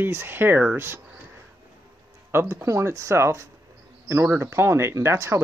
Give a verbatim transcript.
these hairs of the corn itself in order to pollinate, and that's how